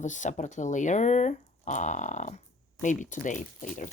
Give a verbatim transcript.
separately later, uh, maybe today later.